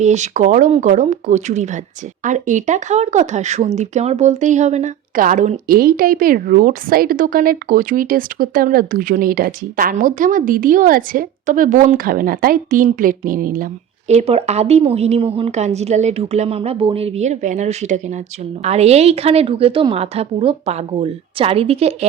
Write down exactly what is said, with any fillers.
বেশ গরম গরম কচুরি ভাজছে। আর এটা খাওয়ার কথা সন্দীপকে আমার বলতেই হবে না, কারণ এই টাইপের রোড সাইড দোকানের কচুরি টেস্ট করতে আমরা দুজনেই রাজি। তার মধ্যে আমার দিদিও আছে, তবে বোন খাবে না, তাই তিন প্লেট নিয়ে নিলাম। এরপর আদি মোহিনী মোহন কাঞ্জিলালে ঢুকলাম আমরা বোনের বিয়ের বেনারসিটা কেনার জন্য। আর এইখানে ঢুকে তো মাথা পুরো পাগল, চারিদিকে